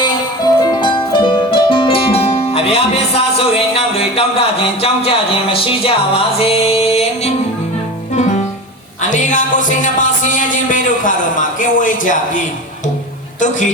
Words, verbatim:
အပြားပစ္စဆိုရင်နောက်တွေတောင်းတခြင်းကြောင်းကြခြင်းမရှိကြပါစေအနေကကိုယ်စိတ်နှပါဆင်းရဲခြင်းဘေးဒုက္ခတို့မှာကင်းဝေးကြပြီးဒုက္ခ